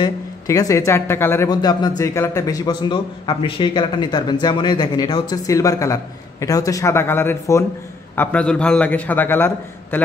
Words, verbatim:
ঠিক আছে। এই চারটা কালারের মধ্যে আপনার যেই কালারটা বেশি পছন্দ আপনি সেই কালারটা নিতে পারবেন। যেমন এই দেখেন, এটা হচ্ছে সিলভার কালার, এটা হচ্ছে সাদা কালারের ফোন। আপনার যদি ভালো লাগে সাদা কালার তাহলে